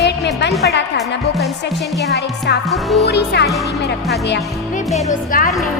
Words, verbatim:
पेट में बंद पड़ा था। नबो कंस्ट्रक्शन के हर एक स्टाफ को पूरी सैलरी में रखा गया। वे बेरोजगार नहीं